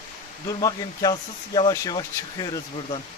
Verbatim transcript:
Durmak imkansız. Yavaş yavaş çıkıyoruz buradan.